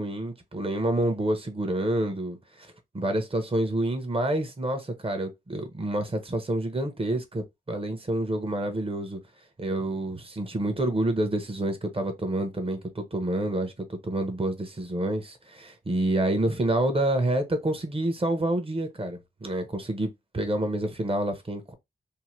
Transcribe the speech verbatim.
ruim, tipo, nenhuma mão boa segurando, várias situações ruins, mas, nossa, cara, eu- eu- uma satisfação gigantesca, além de ser um jogo maravilhoso. Eu senti muito orgulho das decisões que eu tava tomando também, que eu tô tomando, acho que eu tô tomando boas decisões. E aí no final da reta consegui salvar o dia, cara. É, consegui pegar uma mesa final, lá fiquei em